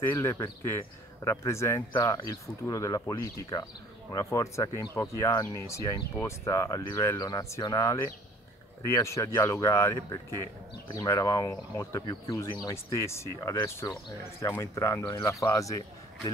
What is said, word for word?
Stelle perché rappresenta il futuro della politica, una forza che in pochi anni si è imposta a livello nazionale, riesce a dialogare perché prima eravamo molto più chiusi in noi stessi, adesso eh, stiamo entrando nella fase